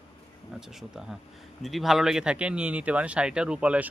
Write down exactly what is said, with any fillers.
আচ্ছা সুতা, হ্যাঁ যদি ভালো লেগে থাকে নিয়ে নিতে পারেন। শাড়িটা রূপালয়